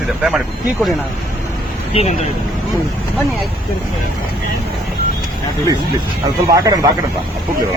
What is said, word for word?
tea ಕೊಡಿ ನಾವು ಬನ್ನಿ ಆಯ್ತು ಪ್ಲೀಸ್ ಪ್ಲೀಸ್ ಅದು ಸ್ವಲ್ಪ ಆ ಕಡೆ ಆ ಕಡೆ